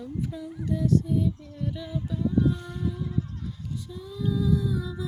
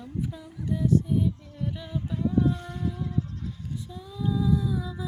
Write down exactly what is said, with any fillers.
From the Savior above.